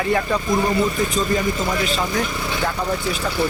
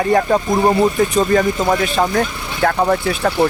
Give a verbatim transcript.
একটা পূর্ব মুহূর্তের ছবি আমি তোমাদের সামনে দেখাবার চেষ্টা করছি।